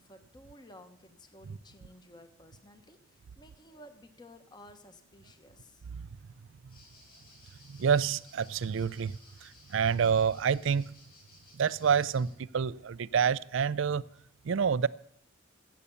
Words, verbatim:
for too long can slowly change your personality, making you bitter or suspicious. Yes, absolutely. And uh, I think that's why some people are detached and uh, you know that